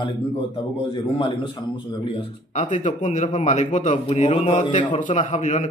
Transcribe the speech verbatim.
मालिक को तब को जे रूम मालिक नो सानमो सजागली आस आते तो कोन दिन मालिक को तो बुनी रूम ते खरसना हाबिरन